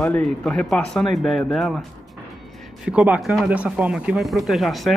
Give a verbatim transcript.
Olha aí, tô repassando a ideia dela. Ficou bacana, dessa forma aqui vai proteger a serra.